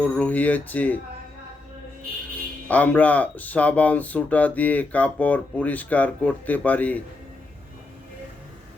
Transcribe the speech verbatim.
রহিয়াছে। আমরা সাবান সুটা দিয়ে কাপড় পরিষ্কার করতে পারি।